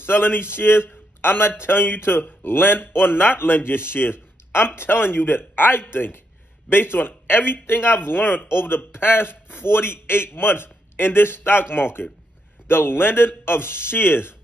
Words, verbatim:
selling these shares. I'm not telling you to lend or not lend your shares. I'm telling you that I think, based on everything I've learned over the past forty-eight months in this stock market, the lending of shares